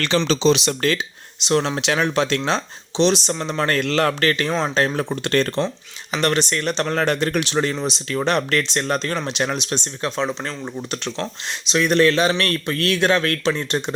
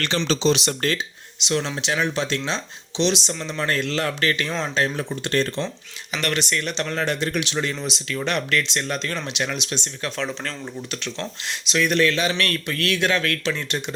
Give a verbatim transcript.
Welcome to course update. So நம்ம channel பார்த்திங்கன்னா course சம்மந்தமான எல்லா அப்டேட்டையும் ஆன் டைமில் கொடுத்துட்டே இருக்கோம். அந்த வரிசையில் தமிழ்நாடு அக்ரிகல்ச்சரல் யூனிவர்சிட்டியோட அப்டேட்ஸ் எல்லாத்தையும் நம்ம சேனல் ஸ்பெசிஃபிக்காக ஃபாலோ பண்ணி உங்களுக்கு கொடுத்துட்ருக்கோம். ஸோ இதில் எல்லாருமே இப்போ ஈகராக வெயிட் பண்ணிகிட்டு இருக்கிறது